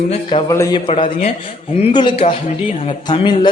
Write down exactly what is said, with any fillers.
கவலையே படாதீங்க. உங்களுக்காக வேண்டி நாங்கள் தமிழில்